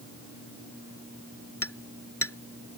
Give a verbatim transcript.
(no speech)